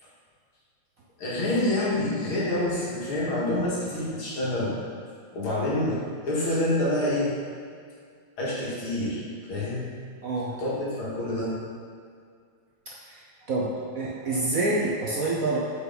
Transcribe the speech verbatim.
غالي يعني غالي أوي بس فاهم عندهم ناس كتير بتشتغل. وبعدين افرض انت بقى ايه عشت كتير فاهم، اه. تقعد تدفع كل ده. طب ازاي تبقى سايبر